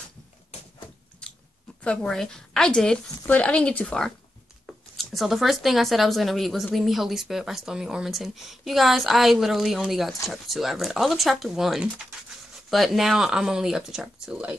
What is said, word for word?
February. I did, but I didn't get too far. So the first thing I said I was going to read was Lead Me, Holy Spirit by Stormy Ormington. You guys, I literally only got to chapter two. I read all of chapter one, but now I'm only up to chapter two. Like,